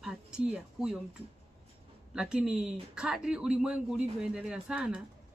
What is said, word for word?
patia huyo mtu. Lakini kadri ulimwengu ulivyoendelea sana,